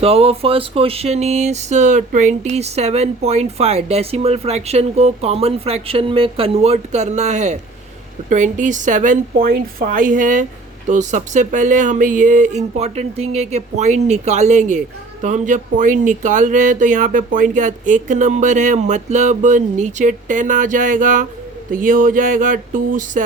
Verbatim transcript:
तो our first question is twenty-seven point five decimal fraction को common fraction में convert करना है। तो twenty-seven point five है, तो सबसे पहले हमें ये इम्पॉर्टेंट थिंग है कि पॉइंट निकालेंगे। तो हम जब पॉइंट निकाल रहे हैं तो यहाँ पे पॉइंट के साथ एक नंबर है, मतलब नीचे टेन आ जाएगा, तो ये हो जाएगा टू